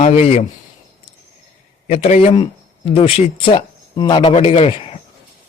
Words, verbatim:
ആകുകയും എത്രയും ദുഷിച്ച നടപടികൾ